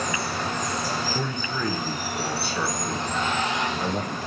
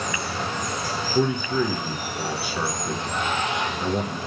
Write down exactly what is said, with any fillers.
forty-three, I'll start with. I want